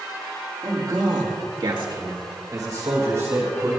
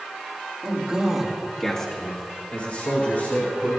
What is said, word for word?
"Oh God!" gasped he, as the soldier said quickly.